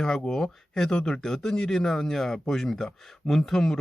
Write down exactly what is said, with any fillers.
하고 해돋을 때 어떤 일이 일어나느냐 보여줍니다. 문틈으로